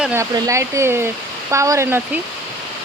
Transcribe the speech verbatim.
અને આપણે લાઇટ પાવરે નથી